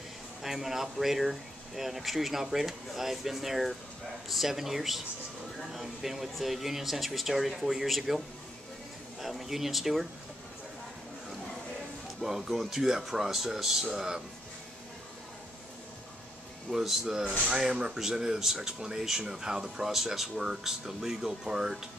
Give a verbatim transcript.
I am an operator, an extrusion operator. I've been there seven years. I've been with the union since we started four years ago. I'm a union steward. Well, going through that process, um, was the I A M representative's explanation of how the process works, the legal part,